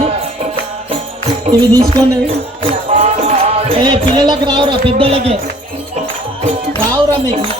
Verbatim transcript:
ఇవి తీసుకోండి. ఏ పిల్లలకు రావురా, పెద్దోళ్ళకే రావురా మీకు.